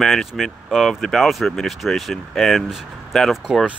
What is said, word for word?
management of the Bowser administration, and that, of course,